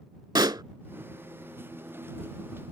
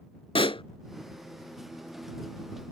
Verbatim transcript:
(no speech)